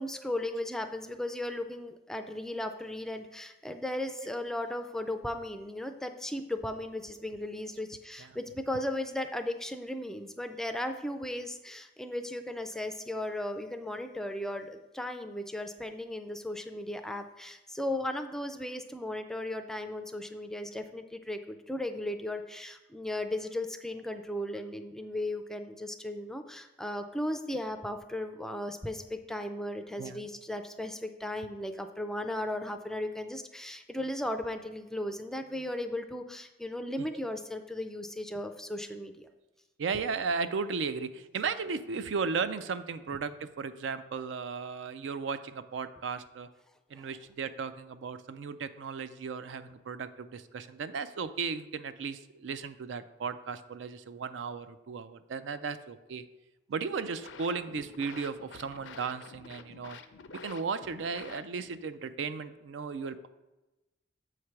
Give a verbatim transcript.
scrolling which happens because you're looking at reel after reel, and uh, there is a lot of uh, dopamine, you know, that cheap dopamine which is being released, which Yeah. which because of which that addiction remains. But there are few ways in which you can assess your uh, you can monitor your time which you are spending in the social media app. So one of those ways to monitor your time on social media is definitely to, regu- to regulate your, your digital screen control, and in, in way you can just uh, you know uh, close the app after a specific timer. It has Yeah. reached that specific time, like after one hour or half an hour, you can just, it will just automatically close. In that way you are able to, you know, limit yourself to the usage of social media. Yeah, yeah, I I totally agree. Imagine if, if you're learning something productive, for example, uh, you're watching a podcast uh, in which they're talking about some new technology or having a productive discussion, then that's okay. You can at least listen to that podcast for, let's just say, one hour or two hours. Then that, that's okay. But you were just scrolling this video of, of someone dancing, and you know, you can watch it. eh, At least it's entertainment. You know, you will